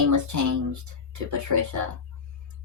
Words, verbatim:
name was changed to Patricia.